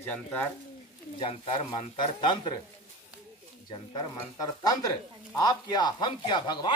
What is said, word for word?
जंतर जंतर मंतर तंत्र, जंतर मंतर तंत्र, आप क्या हम क्या भगवान